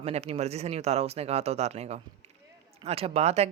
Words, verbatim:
मैंने अपनी मर्ज़ी से नहीं उतारा, उसने कहा था उतारने का। अच्छा बात है